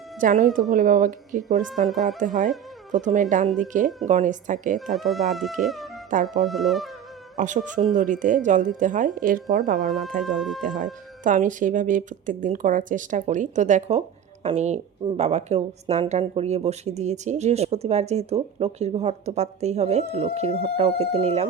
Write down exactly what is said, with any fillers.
জানোই তো ভোলে বাবাকে কী করে স্নান করাতে হয়। প্রথমে ডান দিকে গণেশ থাকে, তারপর বাঁ দিকে, তারপর হলো অশোক সুন্দরীতে জল দিতে হয়, এরপর বাবার মাথায় জল দিতে হয়। তো আমি সেইভাবে প্রত্যেক দিন করার চেষ্টা করি। তো দেখো আমি বাবাকেও স্নান টান করিয়ে বসিয়ে দিয়েছি। বৃহস্পতিবার যেহেতু লক্ষ্মীর ঘর তো পাততেই হবে, লক্ষ্মীর ঘরটাও পেতে নিলাম।